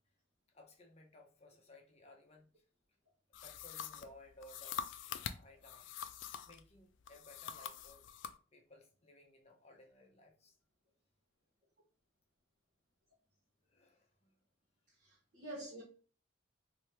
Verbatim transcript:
upskillment of uh, society, or even controlling law and order, and uh, making a better life for people living in ordinary lives. Yes,